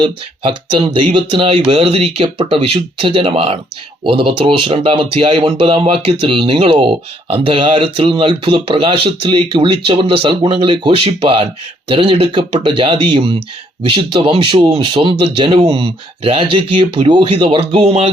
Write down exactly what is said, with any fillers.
ഭക്തൻ ദൈവത്തിനായി വേർതിരിക്കപ്പെട്ട വിശുദ്ധജനമാണ്. ഒന്ന് പത്രോസ് രണ്ടാം അധ്യായം ഒൻപതാം വാക്യത്തിൽ, നിങ്ങളോ അന്ധകാരത്തിൽ നിന്ന് അത്ഭുത പ്രകാശത്തിലേക്ക് വിളിച്ചവന്റെ സൽഗുണങ്ങളെ ഘോഷിപ്പാൻ തിരഞ്ഞെടുക്കപ്പെട്ട ജാതിയും വിശുദ്ധ വംശവും സ്വന്തം ജനവും രാജകീയ പുരോഹിത വർഗവുമാകും.